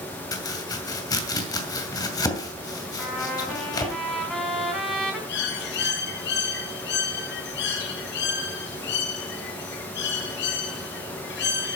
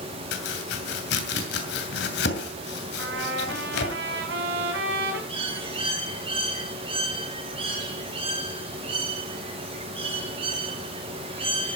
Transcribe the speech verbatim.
(no speech)